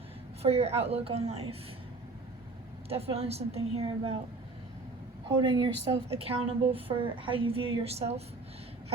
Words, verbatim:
for your outlook on life. Definitely something here about holding yourself accountable for how you view yourself,